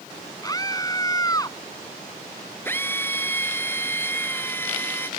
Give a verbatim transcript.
(no speech)